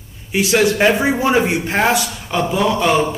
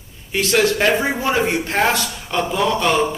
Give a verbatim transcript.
He says, every one of you pass a, bo- a